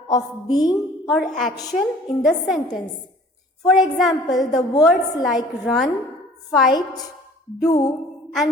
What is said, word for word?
of being or action in the sentence. For example, the words like run, fight, do, and